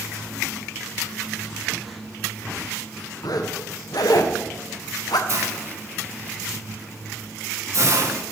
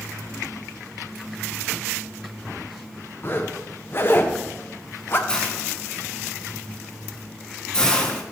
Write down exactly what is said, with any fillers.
(no speech)